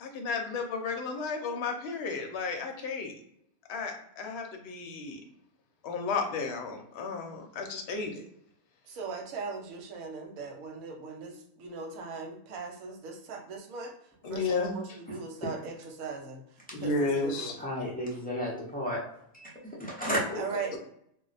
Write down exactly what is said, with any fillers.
I cannot live a regular life on my period. Like, I can't. I I have to be on lockdown. Um, I just hate it. So I challenge you, Shannon, that when the, when this you know time passes this time, this month, first yeah. thing I want you to do is start exercising. Yes, I, they, they got the part. All right.